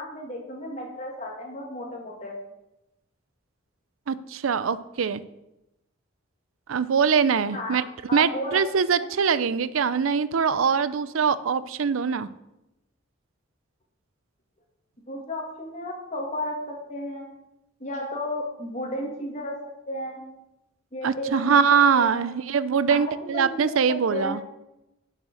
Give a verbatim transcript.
आपने देखे होंगे मैट्रेस आते हैं बहुत मोटे मोटे। अच्छा ओके। अ, वो लेना है। हाँ मैट हाँ वो मैट्रेसेस अच्छे लगेंगे क्या? नहीं, थोड़ा और दूसरा ऑप्शन दो ना। दूसरा ऑप्शन में आप सोफा रख सकते हैं, या तो वुडन चीजें रख सकते हैं, ये अच्छा टेबल हो सकती है, हाँ, ये वुडन आप टेबल आपने सही बोला।